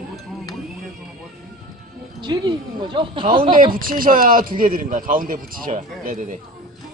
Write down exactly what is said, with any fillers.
즐기는 거죠? 가운데에 붙이셔야 두 개 드립니다. 가운데에 붙이셔야. 네네네.